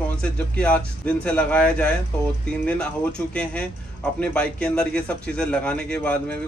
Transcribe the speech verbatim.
Phone से, जबकि आज दिन से लगाया जाए तो तीन दिन हो चुके हैं। अपने बाइक के अंदर ये सब चीज़ें लगाने के बाद में भी